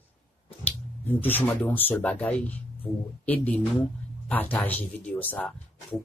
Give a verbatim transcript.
Nous touchons un seul bagage pour aider nous partager vidéo ça pour